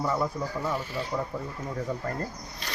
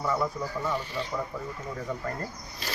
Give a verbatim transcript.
আমরা আলোচনা করলাম, আলোচনা করার পরে কোনো রেজাল্ট পাইনি।